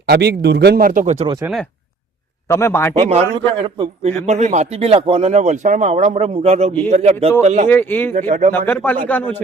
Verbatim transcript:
આ બી એક દુર્ગંધ મારતો કચરો છે ને. તમે માટી માટી બી નાખવાનો અને વલસાડમાં આવડા મોટા મોટા નગરપાલિકાનું છે.